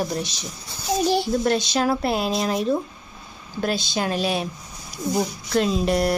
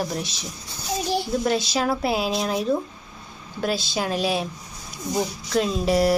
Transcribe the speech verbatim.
Brush. ഇത് ബ്രഷാണോ പേനയാണോ? ഇത് ബ്രഷാണല്ലേ. Book ഉണ്ട്.